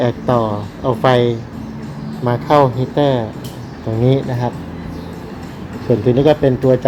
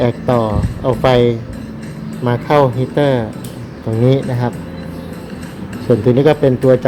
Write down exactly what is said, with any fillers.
แตกต่อเอาไฟมาเข้าฮีเตอร์ตรงนี้นะครับส่วนตัวนี้ก็เป็นตัว